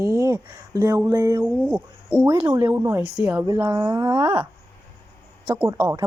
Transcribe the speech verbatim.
นี่เร็วๆอุ้ยเร็วๆหน่อยเสียเวลาจะกดออก